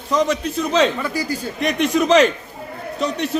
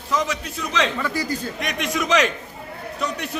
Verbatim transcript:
सव्वा बत्तीसशे रुपये, तेहतीसशे रुपये, चौतीसशे